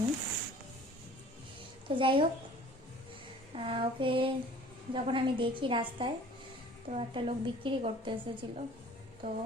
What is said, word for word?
তো যাই হোক, ওকে যখন আমি দেখি রাস্তায়, তো একটা লোক বিক্রি করতে এসেছিলো, তো